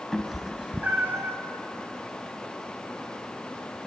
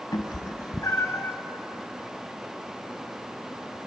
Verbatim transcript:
(no speech)